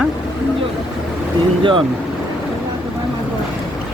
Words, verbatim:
তিনজন